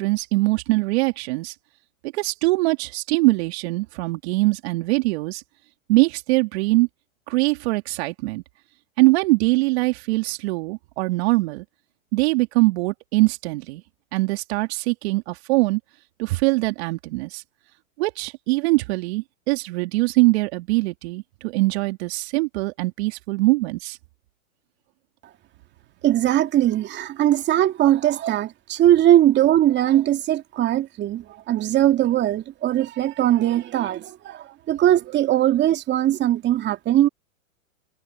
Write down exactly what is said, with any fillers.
influence emotional reactions because too much stimulation from games and videos makes their brain crave for excitement. And when daily life feels slow or normal, they become bored instantly and they start seeking a phone to fill that emptiness, which eventually is reducing their ability to enjoy the simple and peaceful moments. Exactly. And the sad part is that children don't learn to sit quietly, observe the world, or reflect on their thoughts because they always want something happening